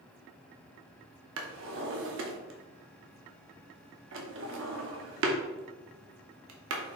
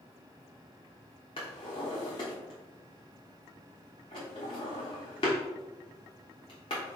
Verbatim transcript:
(no speech)